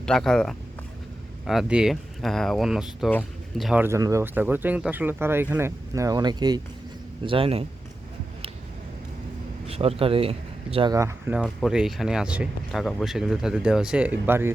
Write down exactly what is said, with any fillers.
টাকা দিয়ে অন্যত্র যাওয়ার জন্য ব্যবস্থা করছে, কিন্তু আসলে তারা এখানে অনেকেই যায় নাই। সরকারি জায়গা নেওয়ার পরে এখানে আছে, টাকা পয়সা কিন্তু তাদের দেওয়া হয়েছে। এই বাড়ির